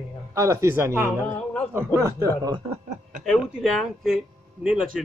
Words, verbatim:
Ah, la tisanina. Ah, un altro po' di è utile anche nella